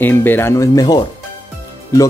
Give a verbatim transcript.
En verano es mejor. Lo